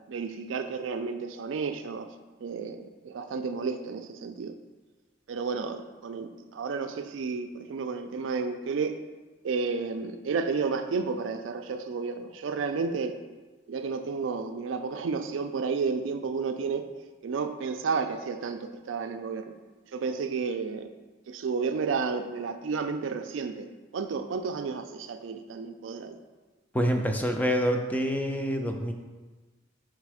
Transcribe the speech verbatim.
verificar que realmente son ellos. Eh, es bastante molesto en ese sentido. Pero bueno, con el, ahora no sé si, por ejemplo, con el tema de Bukele, eh, él ha tenido más tiempo para desarrollar su gobierno. Yo realmente, ya que no tengo, mirá la poca noción por ahí del tiempo que uno tiene, que no pensaba que hacía tanto que estaba en el gobierno. Yo pensé que, que su gobierno era relativamente reciente. ¿Cuántos, cuántos años hace ya que él está en el poder ahí? Pues empezó alrededor de dos mil